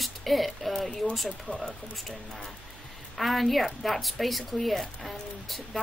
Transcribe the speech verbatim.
it. Uh, you also put a cobblestone there. And yeah, that's basically it. And that